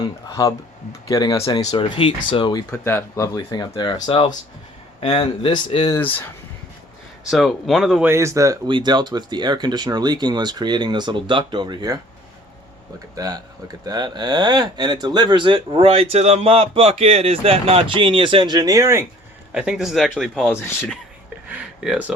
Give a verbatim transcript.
hub getting us any sort of heat, so we put that lovely thing up there ourselves. And this is, so one of the ways that we dealt with the air conditioner leaking was creating this little duct over here. Look at that, look at that, eh? And it delivers it right to the mop bucket. Is that not genius engineering? I think this is actually Paul's engineering. Yeah, so